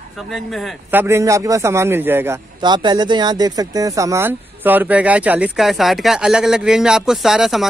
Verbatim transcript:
सब रेंज में है, सब रेंज में आपके पास सामान मिल जाएगा। तो आप पहले तो यहाँ देख सकते हैं सामान सौ रुपए का है, चालीस का है, साठ का है, अलग अलग रेंज में आपको सारा सामान